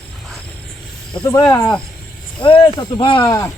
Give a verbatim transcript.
Satu bah, eh satu bah.